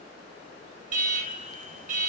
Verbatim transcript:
(no speech)